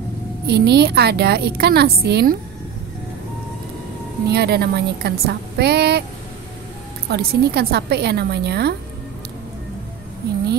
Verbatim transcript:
Ini ada ikan asin. Ini ada namanya ikan sape. Oh, di sini ikan sape ya namanya. Ini